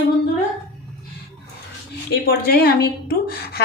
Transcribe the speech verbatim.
বন্ধুরা এই পর্যায়ে আমি একটু